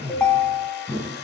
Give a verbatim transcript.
(no speech)